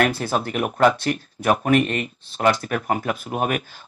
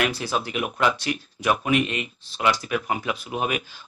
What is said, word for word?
Time সেই সব দিকে লক্ষ্য রাখছি। যখনই এই স্কলারশিপের ফর্ম ফিল আপ শুরু হবে